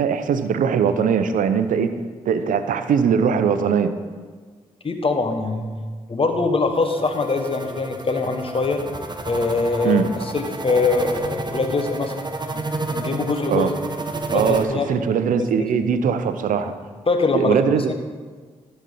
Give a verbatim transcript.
احساس بالروح الوطنيه شويه، ان انت ايه ت- تحفيز للروح الوطنيه. اكيد طبعا يعني. وبرضه بالاخص احمد عز يعني خلينا نتكلم عنه شويه. آه، امم مثل في ولاد رزق مثلا، نجيبه جزء اه جزء. اه مثلا يعني سلسله ولاد رزق دي دي تحفه بصراحه. فاكر لما ولاد دخل رزق. السجن